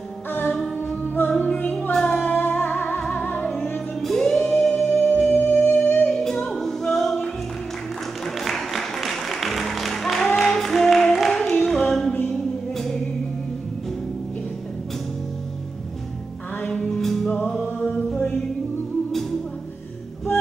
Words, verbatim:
I'm wondering why it's me you're wronging. I tell you I mean it. I'm all for you.